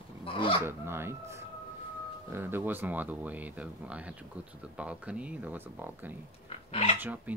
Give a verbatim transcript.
rude at night. Uh, there was no other way. I had to go to the balcony. There was a balcony and jump in